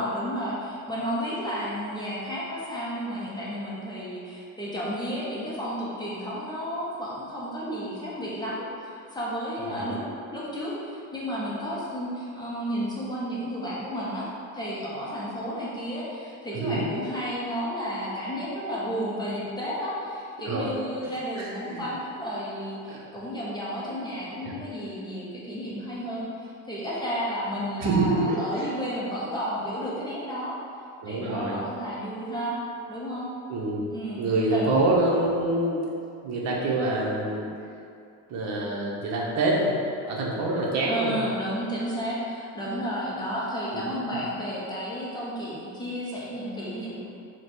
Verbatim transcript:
Ờ, đúng rồi. Mình hông biết là nhà khác có sao, nhưng mà hiện tại nhà mình thì thì trộm vía những cái phong tục truyền thống nó vẫn không có gì khác biệt lắm so với, ơ, lúc Ừm. lúc trước. Nhưng mà mình có s ơ, nhìn xung quanh những người bạn của mình á, thì ở thành phố này kia á, thì các bạn cũng hay nói là cảm giác rất là buồn vào dịp Tết á, kiểu Rồi. như, ra đường cũng vắng, rồi cũng vòng vòng ở trong nhà cũng hông có gì nhiều cái kỷ niệm hay hơn. Thì ít ra là mình là ở dưới quê mình vẫn còn giữ được cái nét đó, thì Đúng nó rồi. vẫn là vui ha, đúng hông? Ừm, Ừm, người thành mình phố nó người ta kêu là, ờ, gì ta, Tết á, ở thành phố rất là chán, đúng hông? Ừm, đúng, chính xác, đúng rồi. Đó, thì cảm ơn Ừm. bạn về cái câu chuyện chia sẻ những kỷ niệm